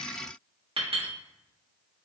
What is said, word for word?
(no speech)